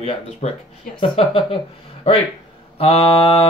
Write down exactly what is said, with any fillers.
We got this brick. Yes. All right. Uh,